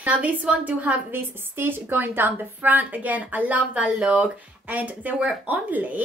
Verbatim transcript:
Now this one do have this stitch going down the front. Again, I love that look, and they were only